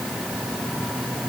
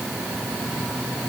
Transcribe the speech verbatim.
(no speech)